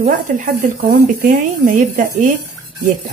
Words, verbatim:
وقت لحد القوام بتاعي ما يبدأ ايه يتقل.